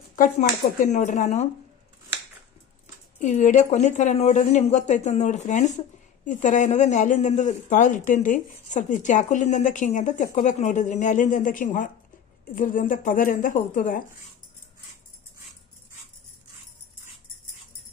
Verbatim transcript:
Cut ಮಾಡ್ಕೊತೀನಿ ನೋಡ್ರಿ. ನಾನು ಈ ವಿಡಿಯೋ ಕೊನೆ ಥರ ನೋಡಿದ್ರೆ ನಿಮ್ಗೆ ಗೊತ್ತಾಯ್ತಂದು ನೋಡ್ರಿ ಫ್ರೆಂಡ್ಸ್. ಈ ಥರ ಏನದ ಮ್ಯಾಲಿಂದ ತೊಳೆದು ಇಟ್ಟೇನಿ ರೀ. ಸ್ವಲ್ಪ ಈ ಚಾಕುಲಿಂದ ಹಿಂಗೆ ಅಂತ ತೆಕ್ಕೋಬೇಕು ನೋಡಿದ್ರಿ. ಮ್ಯಾಲಿಂದ ಹಿಂಗೆ ಇದ್ರದಿಂದ ಪದರಿಂದ ಹೋಗ್ತದ.